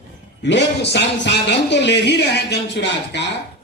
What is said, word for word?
लोग साधन तो ले ही रहे जन सुराज का,